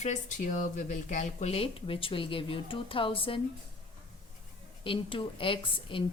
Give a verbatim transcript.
interest here we will calculate, which will give you two thousand into x into